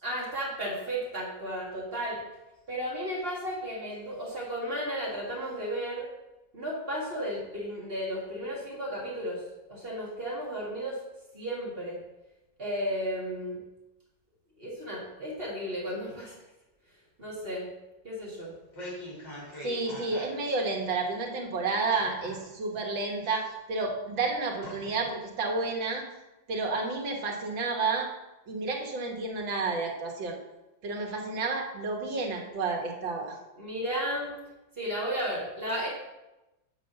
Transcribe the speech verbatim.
ah, está perfecta actuada, total. Pero a mí me pasa que, me, o sea, con Mana la tratamos de ver, no paso del prim, de los primeros cinco capítulos, o sea, nos quedamos dormidos siempre. Eh, es una, es terrible cuando pasa, no sé, qué sé yo. Sí, sí, es medio lenta, la primera temporada es súper lenta, pero dale una oportunidad porque está buena, pero a mí me fascinaba, y mirá que yo no entiendo nada de actuación, pero me fascinaba lo bien actuada que estaba. Mirá, sí, la voy a ver. La,